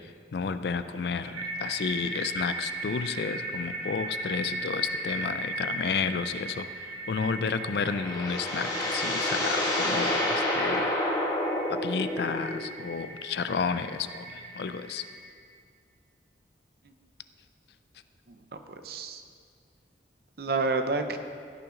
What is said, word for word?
no volver a comer así snacks dulces como postres y todo este tema de caramelos y eso, o no volver a comer ningún snack así salado como este, papillitas o chicharrones o algo de eso. No, pues la verdad que